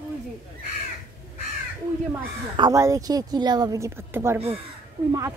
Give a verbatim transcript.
আবার দেখিয়ে কি লাগাবে যে পারতে পারবো।